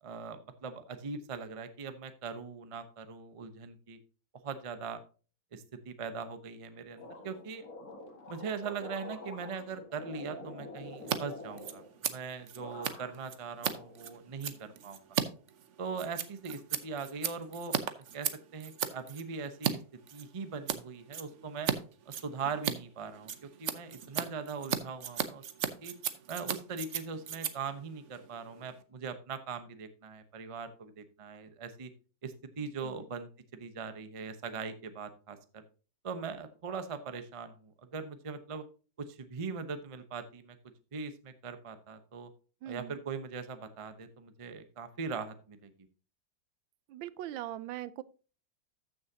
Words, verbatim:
अ, मतलब अजीब-सा लग रहा है कि अब मैं करूँ, ना करूँ, उलझन की बहुत ज़्यादा स्थिति पैदा हो गई है मेरे अंदर क्योंकि मुझे ऐसा लग रहा है ना कि मैंने अगर कर लिया तो मैं कहीं फँस जाऊँगा। मैं जो करना चाह रहा हूँ वो नहीं कर पाऊँगा। तो ऐसी-सी स्थिति आ गई और वो कह सकते हैं कि अभी भी ऐसी स्थिति ही बनी हुई है, उसको मैं अ, सुधार भी नहीं पा रहा हूँ क्योंकि मैं इतना ज़्यादा उलझा हुआ हूँ ना उसमें कि मैं उस तरीके से उसमें काम ही नहीं कर पा रहा हूँ। मैं मुझे अपना काम भी देखना है, परिवार को भी देखना है। ऐसी स्थिति जो बनती चली जा रही है सगाई के बाद ख़ासकर, तो मैं थोड़ा-सा परेशान हूँ। अगर मुझे मतलब कुछ भी मदद मिल पाती, मैं कुछ भी इसमें कर पाता तो या फिर हुँ। कोई मुझे ऐसा बता दे तो मुझे काफ़ी राहत मिलेगी। बिल्कुल अ, मैं को